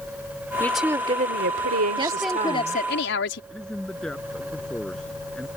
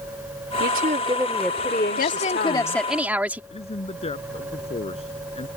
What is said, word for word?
You two have given me a pretty anxious Destin time. Could have set any hours he is in the depth of the forest.